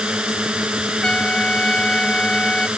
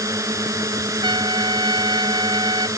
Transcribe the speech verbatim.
(no speech)